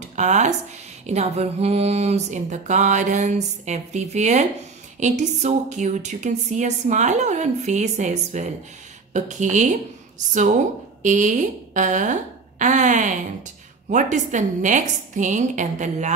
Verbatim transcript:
us in our homes, in the gardens, everywhere. It is so cute. You can see a smile on her face as well. Okay, so a, a, ant. What is the next thing and the last